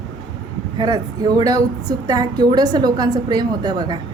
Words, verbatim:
खरंच एवढं उत्सुकता, केवढंसं लोकांचं प्रेम होतं बघा.